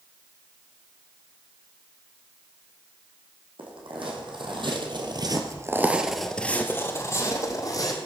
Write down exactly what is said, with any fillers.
(no speech)